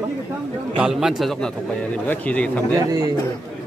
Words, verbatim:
달만 저쪽 나 독가야 됩니다. 기저귀 탐네.